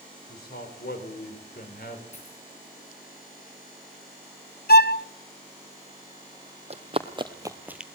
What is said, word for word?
this half weather we've been having.